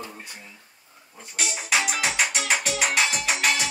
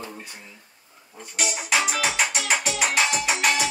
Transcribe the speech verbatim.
routine. What's up?